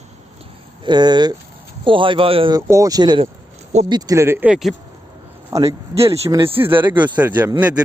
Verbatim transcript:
e, o hayvan, o şeyleri, o bitkileri ekip hani gelişimini sizlere göstereceğim. Nedir?